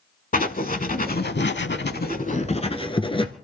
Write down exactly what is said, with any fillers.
(no speech)